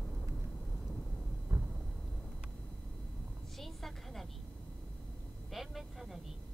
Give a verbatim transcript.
新作花火、点滅花火。